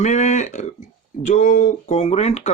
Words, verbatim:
में जो कॉन्ग्रुएंट